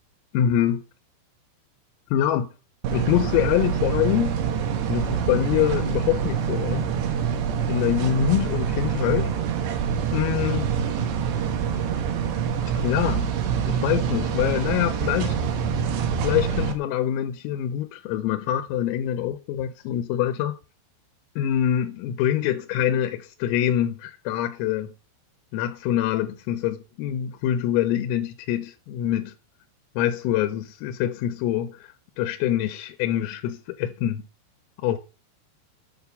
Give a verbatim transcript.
Mhm. Ja, ich muss sehr ehrlich sagen, das ist bei mir überhaupt nicht so in der Jugend und Kindheit. Hm, ja, ich weiß nicht, weil, na ja, vielleicht vielleicht könnte man argumentieren, gut, also mein Vater in England aufgewachsen und so weiter, hm, bringt jetzt keine extrem starke nationale beziehungsweise hm, kulturelle Identität mit. Weißt du, also es ist jetzt nicht so, dass ständig englisches Essen auf.